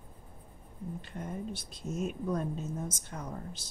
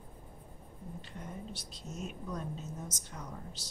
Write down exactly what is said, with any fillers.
Okay, just keep blending those colors.